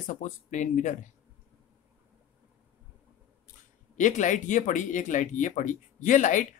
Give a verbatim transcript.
suppose plane mirror है, एक light ये पड़ी, एक लाइट ये पड़ी, ये लाइट